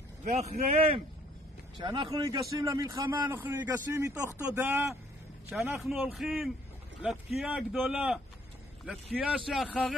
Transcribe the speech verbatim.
ואחריהם. כשאנחנו ניגשים למלחמה, אנחנו ניגשים מתוך תודעה שאנחנו הולכים לתקיעה הגדולה, לתקיעה שאחרי